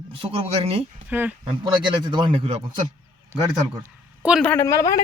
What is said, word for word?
सुखरूप घरी नाही आणि पुन्हा गेल्या तिथे भांडण करू आपण. चल गाडी चालू कर. कोण भांडण? मला भांडण